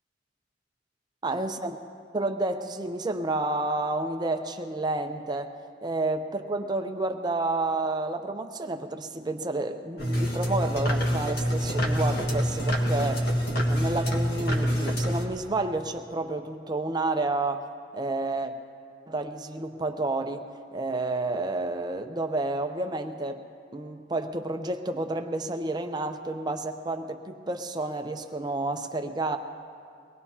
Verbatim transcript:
Ah, eh, se- te l'ho detto, sì, mi sembra un'idea eccellente. Eh, per quanto riguarda la promozione, potresti pensare mm, di promuoverlo nel canale stesso di WordPress, perché nella community, se non mi sbaglio, c'è proprio tutta un'area eh, dagli sviluppatori, eh, dove ovviamente mm, poi il tuo progetto potrebbe salire in alto in base a quante più persone riescono a scaricare.